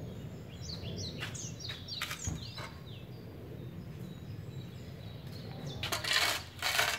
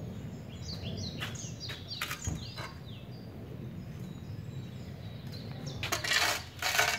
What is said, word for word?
(no speech)